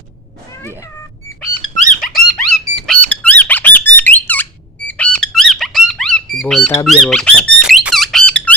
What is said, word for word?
Yeah. बोलता भी है बहुत अच्छा।